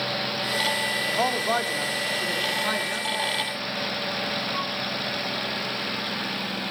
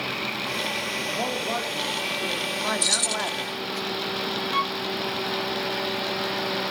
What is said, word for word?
Right, that way.